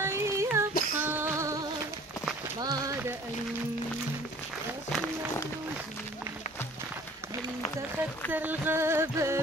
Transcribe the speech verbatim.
بعد أن أصل الوجود أنت خدت الغابة